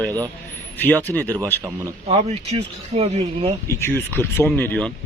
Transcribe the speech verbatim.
Ya da fiyatı nedir başkan bunun? Abi iki yüz kırk lira diyoruz buna. iki yüz kırk. Son ne diyorsun?